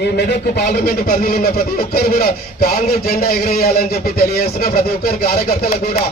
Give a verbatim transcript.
ఈ మెదక్ పార్లమెంటు పరిధిలో ఉన్న ప్రతి ఒక్కరు కూడా కాంగ్రెస్ జెండా ఎగరేయాలని చెప్పి తెలియజేస్తున్నా. ప్రతి ఒక్కరి కార్యకర్తలకు కూడా